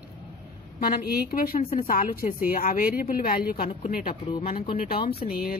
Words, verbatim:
మనం ఈ ఈక్వేషన్స్ ని సాల్వ్ చేసి ఆ వేరియబుల్ వాల్యూ కనుక్కునేటప్పుడు మనం కొన్ని టర్మ్స్ ని